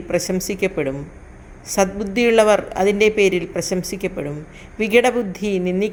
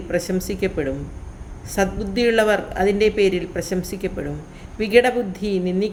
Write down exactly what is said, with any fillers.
പ്രശംസിക്കപ്പെടും. സദ്ബുദ്ധിയുള്ളവർ അതിൻ്റെ പേരിൽ പ്രശംസിക്കപ്പെടും. വികടബുദ്ധി നിന്ദിക്കപ്പെടും.